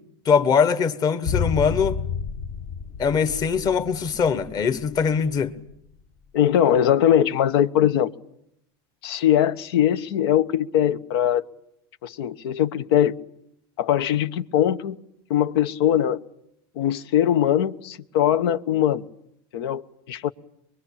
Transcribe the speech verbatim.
tu aborda a questão que o ser humano é uma essência, é uma construção, né? É isso que tu tá querendo me dizer. Então, exatamente. Mas aí, por exemplo, se, é, se esse é o critério para, tipo assim, se esse é o critério, a partir de que ponto que uma pessoa, né, um ser humano se torna humano, entendeu? E, tipo,